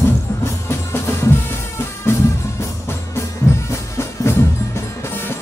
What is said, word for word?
(no speech)